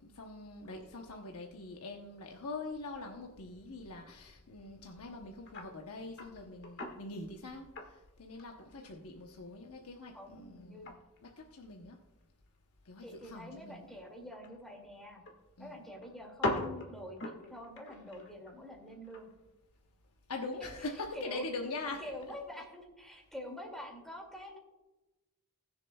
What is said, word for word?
Xong đấy, song song với đấy thì em lại hơi lo lắng một tí vì là um, chẳng may mà mình không phù hợp ở đây, xong rồi mình mình nghỉ thì sao. Thế nên là cũng phải chuẩn bị một số những cái kế hoạch um, backup cho mình á. Kế hoạch chị thì thấy mấy bạn trẻ bây giờ như vậy nè. Mấy ừ. bạn trẻ bây giờ không đổi việc thôi, mỗi lần đổi việc là mỗi lần lên lương. À đúng, kiểu, cái đấy thì đúng nha. Kiểu mấy bạn, kiểu mấy bạn có cái